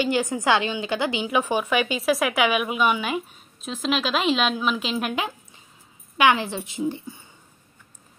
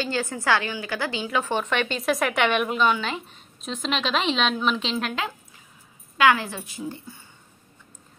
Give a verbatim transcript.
Open చేసిన sorry ఉంది కదా, దీంట్లో ఫోర్ ఫైవ్ పీసెస్ అయితే అవైలబుల్గా ఉన్నాయి. చూస్తున్నారు కదా, ఇలా మనకి ఏంటంటే డ్యామేజ్ వచ్చింది.